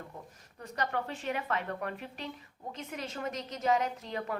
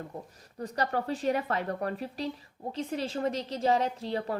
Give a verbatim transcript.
को, तो उसका प्रॉफिट शेयर है फाइव अपॉइंट फिफ्टीन। वो किस रेशियो में देके जा रहा है, थ्री अपॉइंट